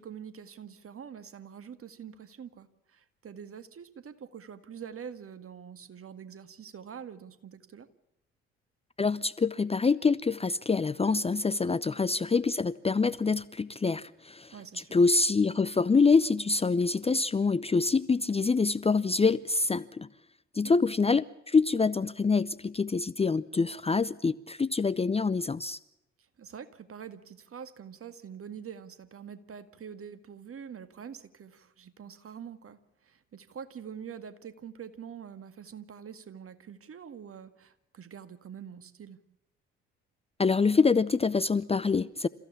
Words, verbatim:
communication différents, bah, ça me rajoute aussi une pression, quoi. Tu as des astuces peut-être pour que je sois plus à l'aise, heu, dans ce genre d'exercice oral, dans ce contexte-là? Alors tu peux préparer quelques phrases clés à l'avance, hein, ça, ça va te rassurer, puis ça va te permettre d'être plus clair. Ouais, c'est Tu peux sûr. aussi reformuler si tu sens une hésitation, et puis aussi utiliser des supports visuels simples. Dis-toi qu'au final, plus tu vas t'entraîner à expliquer tes idées en deux phrases, et plus tu vas gagner en aisance. C'est vrai que préparer des petites phrases comme ça, c'est une bonne idée, hein. Ça permet de pas être pris au dépourvu, mais le problème, c'est que pff, j'y pense rarement, quoi. Mais tu crois qu'il vaut mieux adapter complètement, heu, ma façon de parler selon la culture ou, heu, que je garde quand même mon style? Alors le fait d'adapter ta façon de parler, ça